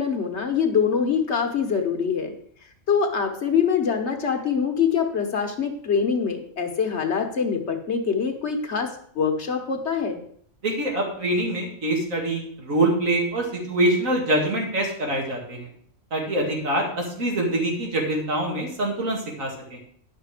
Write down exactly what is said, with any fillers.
होना ये दोनों ही काफी जरूरी है। तो आपसे भी मैं जानना चाहती हूँ कि क्या प्रशासनिक ट्रेनिंग में ऐसे हालात से निपटने के लिए कोई खास वर्कशॉप होता है? देखिए, अब ट्रेनिंग में केस स्टडी, रोल प्ले और सिचुएशनल जजमेंट टेस्ट कराए जाते हैं ताकि अधिकार असली जिंदगी की जटिलताओं में संतुलन सिखा सकें।